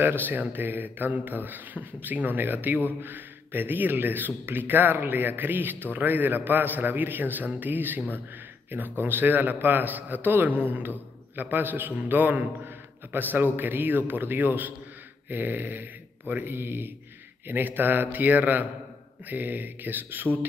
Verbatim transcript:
ante tantos signos negativos, pedirle, suplicarle a Cristo, Rey de la Paz, a la Virgen Santísima, que nos conceda la paz a todo el mundo. La paz es un don, la paz es algo querido por Dios, eh, por, y en esta tierra eh, que es su